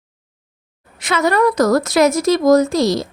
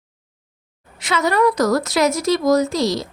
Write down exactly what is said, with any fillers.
সাধারণত ট্র্যাজেডি বলতেই